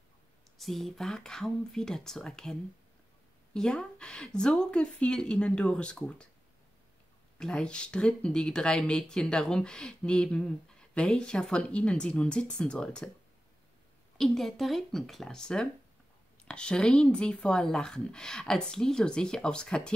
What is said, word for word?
Sie war kaum wiederzuerkennen. Ja, so gefiel ihnen Doris gut. Gleich stritten die drei Mädchen darum, neben welcher von ihnen sie nun sitzen sollte. In der dritten Klasse schrien sie vor Lachen, als Lilo sich aufs Kathedral